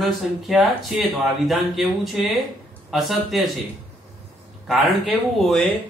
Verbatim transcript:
સંખ્યા છે તો આ વિધાન કેવું છે? અસત્ય છે. કારણ કેવું હોય?